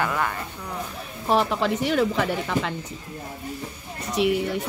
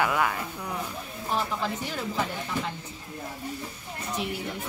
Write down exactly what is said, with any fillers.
Lah. Hmm. Kalau toko di sini udah buka dari kapan, Ci? Ci Lisa?